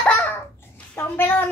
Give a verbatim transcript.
Stop